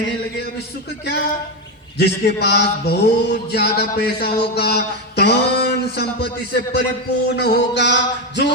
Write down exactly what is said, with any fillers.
लगे अब सुख क्या, जिसके पास बहुत ज्यादा पैसा होगा, धन संपत्ति से परिपूर्ण होगा, जो